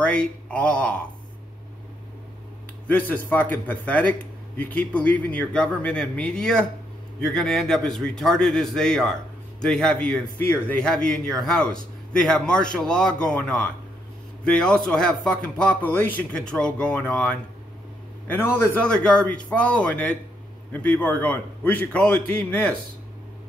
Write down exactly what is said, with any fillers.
straight off. This is fucking pathetic. You keep believing your government and media, you're going to end up as retarded as they are. They have you in fear. They have you in your house. They have martial law going on. They also have fucking population control going on. And all this other garbage following it. And people are going, we should call the team this.